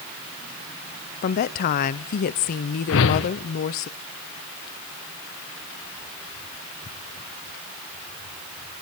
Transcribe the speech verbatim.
From that time, he had seen neither mother nor sister.